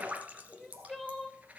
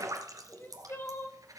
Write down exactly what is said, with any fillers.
(no speech)